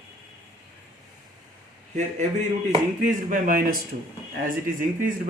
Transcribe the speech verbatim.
Here every root is increased by minus two. As it is increased by